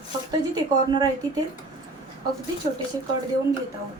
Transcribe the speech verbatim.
फक्त जिथे कॉर्नर आहे तिथे अगदी छोटेसे कट देऊन घेत आहोत.